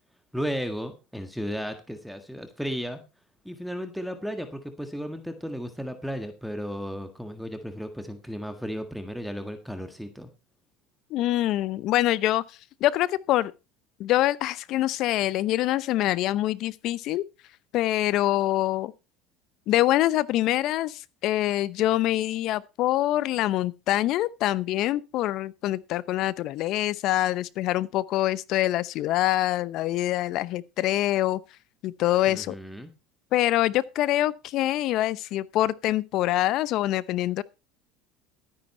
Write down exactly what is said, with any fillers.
Luego, en ciudad, que sea ciudad fría. Y finalmente la playa, porque pues igualmente a todos les gusta la playa, pero como digo, yo prefiero pues un clima frío primero y ya luego el calorcito. Mm, bueno, yo, yo creo que por, yo, ah, es que no sé, elegir una se me haría muy difícil, pero de buenas a primeras, eh, yo me iría por la montaña también, por conectar con la naturaleza, despejar un poco esto de la ciudad, la vida, el ajetreo y todo eso. Ujú. Pero yo creo que iba a decir por temporadas o bueno, dependiendo